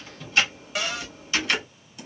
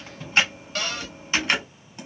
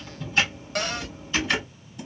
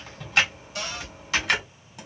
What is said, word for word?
(no speech)